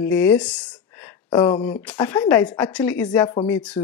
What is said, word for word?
lace. Um, I find that it's actually easier for me to